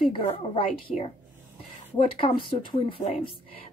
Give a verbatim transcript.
figure right here. What comes to twin flames?